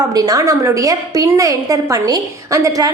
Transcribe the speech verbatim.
அப்படின்னா நம்மளுடைய பின்னை என்டர் பண்ணி அந்த